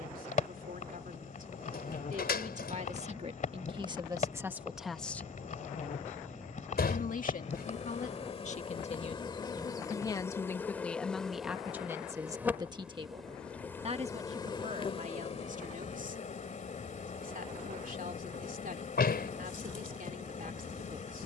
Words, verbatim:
of a foreign government. They agreed to buy the secret in case of a successful test. Immolation, you call it? She continued, her hands moving quickly among the appurtenances of the tea table. That is what you prefer, my young Mister Noakes. He sat before the shelves of his study, absently scanning the backs of the books.